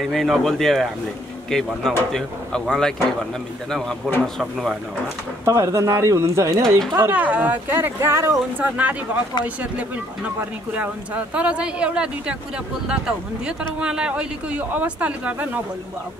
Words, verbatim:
यही नबोल्दिए हामीले केही भन्न हुन्थ्यो अब उहाँलाई केही भन्न मिल्दैन उहाँ बोल्न सक्नु भएन होला तपाईहरु त नारी हुनुहुन्छ हैन तर के अरे गाह्रो हुन्छ नारी भएको हैसियतले पनि भन्न पर्ने कुरा हुन्छ तर चाहिँ एउटा दुईटा कुरा बोल्दा त हुन्थ्यो तर उहाँलाई अहिलेको यो अवस्थाले गर्दा नबोल्नु भएको